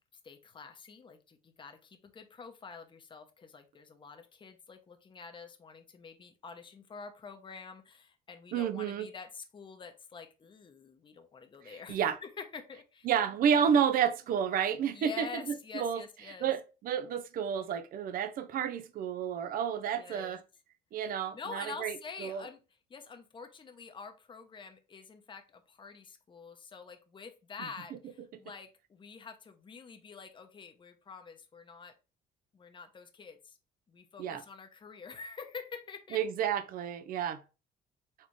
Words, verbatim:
stay classy, like, you you gotta keep a good profile of yourself 'cause, like, there's a lot of kids, like, looking at us, wanting to maybe audition for our program, and we don't wanna be Mhm. that school that's like, "Ugh, we don't wanna go there." Yeah. Yeah, we all know that school, right? The Yes, yes, schools yes, yes. the the the schools like, "Ooh, that's a party school," or, "Oh, that's Yes. a" you know, No, "not and a I'll great say, school." un yes, unfortunately, our program is, in fact, a party school, so, like, with that, like, we have to really be like, "Okay, we promise we're not we're not those kids. We focus Yeah. on our career." Exactly, yeah.